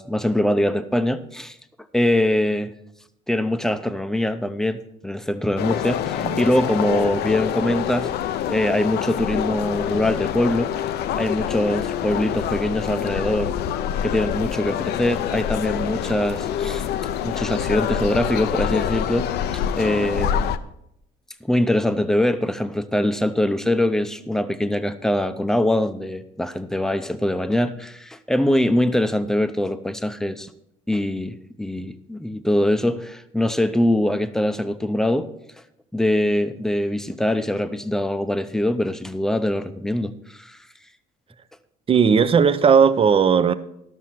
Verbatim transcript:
más emblemáticas de España. Eh, tienen mucha gastronomía también en el centro de Murcia. Y luego, como bien comentas, eh, hay mucho turismo rural de pueblo. Hay muchos pueblitos pequeños alrededor que tienen mucho que ofrecer. Hay también muchas, muchos accidentes geográficos, por así decirlo, eh, muy interesantes de ver. Por ejemplo, está el Salto del Usero, que es una pequeña cascada con agua donde la gente va y se puede bañar. Es muy, muy interesante ver todos los paisajes y, y, y todo eso. No sé tú a qué estarás acostumbrado de, de visitar y si habrás visitado algo parecido, pero sin duda te lo recomiendo. Sí, yo solo he estado por,